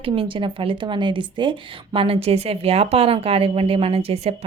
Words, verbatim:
మించిన ఫలితం అనేది ఇస్తే మనం చేసే వ్యాపారం కానివ్వండి, మనం చేసే